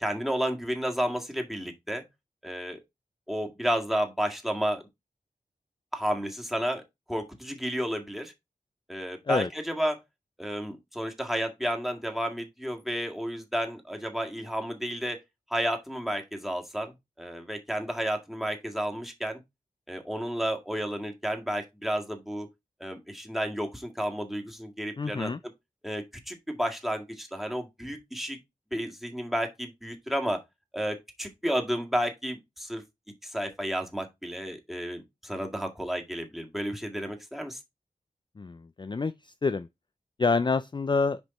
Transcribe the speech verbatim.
Kendine olan güvenin azalmasıyla birlikte, eee, o biraz daha başlama hamlesi sana korkutucu geliyor olabilir. Eee, Evet. belki acaba, emm, sonuçta hayat bir yandan devam ediyor ve o yüzden acaba ilhamı değil de hayatı mı merkeze alsan, eee, ve kendi hayatını merkeze almışken, eee, onunla oyalanırken belki biraz da bu, emm, eşinden yoksun kalma duygusunu geri Hı plana hı. atıp, eee, küçük bir başlangıçla, hani, o büyük işi be zihnin belki büyütür ama, eee, küçük bir adım belki sırf iki sayfa yazmak bile, eee, sana daha kolay gelebilir. Böyle bir şey denemek ister misin? Hımm, denemek isterim. Yani, aslında